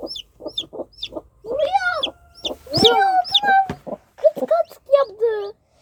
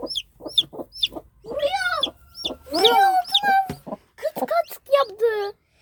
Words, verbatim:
Vuruyor. Vuruyor. Kıt kat yaptı.